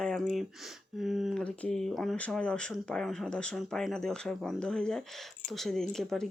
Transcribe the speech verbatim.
আমি আর কি অনেক সময় দর্শন পাই, অনেক সময় দর্শন পাই না, দু এক সময় বন্ধ হয়ে যায়। তো সেদিনকে পারি